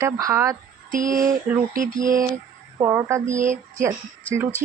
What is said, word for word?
একটা ভাত দিয়ে রুটি দিয়ে পরোটা দিয়ে লুচি